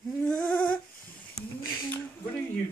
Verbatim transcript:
What are you